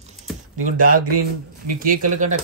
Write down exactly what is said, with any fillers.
మీకు dark green మీకు ఏ colour కంటే